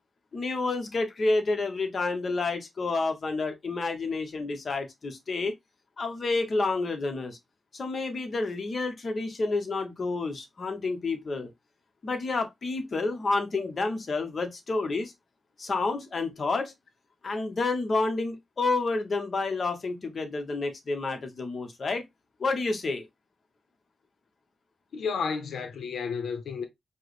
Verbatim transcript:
New ones get created every time the lights go off and our imagination decides to stay awake longer than us. So maybe the real tradition is not ghosts haunting people, but yeah, people haunting themselves with stories, sounds, and thoughts, and then bonding over them by laughing together the next day matters the most, right? What do you say? Yeah, exactly. Another thing